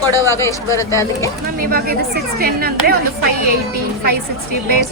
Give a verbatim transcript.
ಕೊಡುವಾಗ ಎಷ್ಟು ಬರುತ್ತೆ ಅದಕ್ಕೆ ಮ್ಯಾಮ್? ಇವಾಗ ಇದು ಸಿಕ್ಸ್ ಟೆನ್ ಅಂದ್ರೆ ಒಂದು five eighty five sixty base